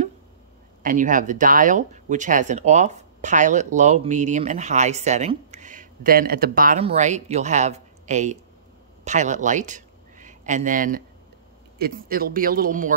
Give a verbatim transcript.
and you have the dial, which has an off, pilot, low, medium, and high setting. Then at the bottom right, you'll have a pilot light, and then it, it'll be a little more